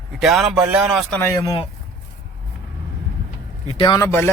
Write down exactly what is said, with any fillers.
ఇటేమన్నా బళ్ళు ఏమైనా వస్తున్నాయేమో ఇటేమన్నా బళ్ళు